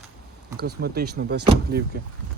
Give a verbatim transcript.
Косметично, без шпаклівки.